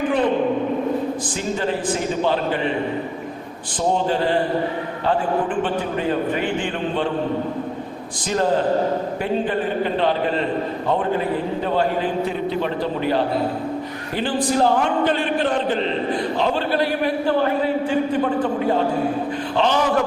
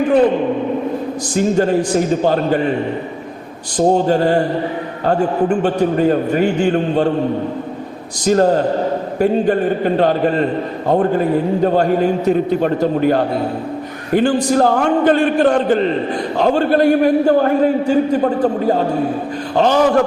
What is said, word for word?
சிந்தனை செய்து பாருங்கள். சோதனை அது குடும்பத்தினுடைய ரீதியிலும் வரும். சில பெண்கள் இருக்கின்றார்கள், அவர்களை எந்த வகையிலையும் திருப்திப்படுத்த முடியாது. இன்னும் சில ஆண்கள் இருக்கிறார்கள், அவர்களையும் எந்த வகையிலையும் திருப்திப்படுத்த முடியாது. ஆக